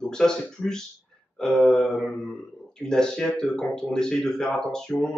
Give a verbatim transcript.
Donc ça, c'est plus euh, une assiette quand on essaye de faire attention